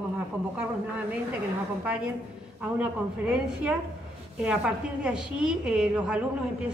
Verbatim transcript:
Vamos a convocarlos nuevamente que nos acompañen a una conferencia. Eh, a partir de allí, eh, los alumnos empiezan